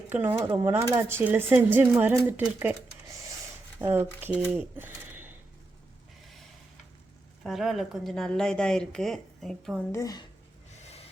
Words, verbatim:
வைக்கணும். ரொம்ப நாள் ஆட்சியில் செஞ்சு மறந்துட்டு இருக்கேன். ஓகே, பரவாயில்ல, கொஞ்சம் நல்லா இதாக இருக்குது. இப்போ வந்து